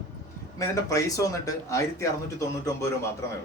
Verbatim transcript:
ഇതിന്റെ പ്രൈസ് വന്നിട്ട് ആയിരത്തി അറുന്നൂറ്റി തൊണ്ണൂറ്റി ഒമ്പത് രൂപ മാത്രമേ ഉള്ളൂ.